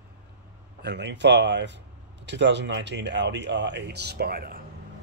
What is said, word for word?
And lane five, the two thousand nineteen Audi A eight Spider.